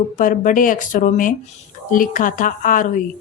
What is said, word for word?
ऊपर बड़े अक्षरों में लिखा था आरोही।